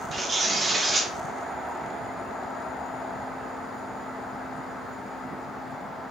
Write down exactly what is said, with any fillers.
(no speech)